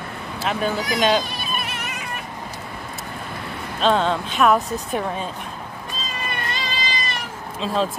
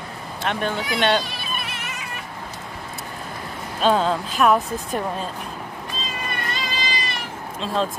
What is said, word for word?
I've been looking up um, houses to rent and hotels.